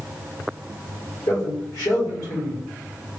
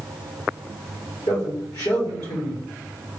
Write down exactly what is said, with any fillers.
Doesn't show the two